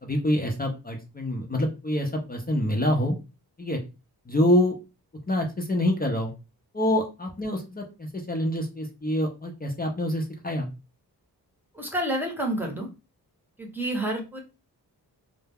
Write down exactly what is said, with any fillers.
कभी कोई ऐसा पार्टिसिपेंट मतलब कोई ऐसा पर्सन मिला हो, ठीक है, जो उतना अच्छे से नहीं कर रहा हो, तो आपने उसके साथ कैसे चैलेंजेस फेस किए और कैसे आपने उसे सिखाया? उसका लेवल कम कर दो, क्योंकि हर कुछ